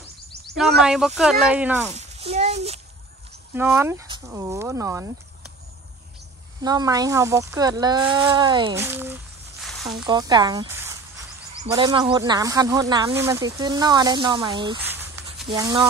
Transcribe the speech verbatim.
น้องไม้บ่เกิดเลยพี่น้องนอนโอ้นอนน้องไม้เฮาบ่เกิดเลยทางกอกลางบ่ได้มาหดน้ำคันหดน้ำนี่มันสิขึ้นนอได้น้องไม้เลี้ยงนอ